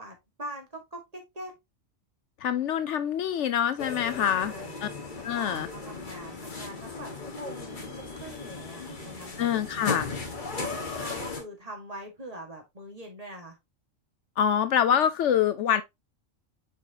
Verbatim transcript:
ปัดบ้านก๊อก ๆ แก๊ก ๆ ทำนู่นทำนี่เนาะ ใช่ไหมคะ? เออ ทำงาน ทำงานแล้วแบบชั่วโมงหนึ่งก็ครึ่ง อย่างเงี้ย มันทำไมอ่า ่ ค่ะ ก็คือทำไว้เผื่อแบบมื้อเย็นด้วยนะคะ อ๋อ แปลว่าก็คือวัน